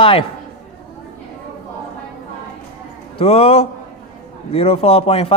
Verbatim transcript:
five. two, zero four point five.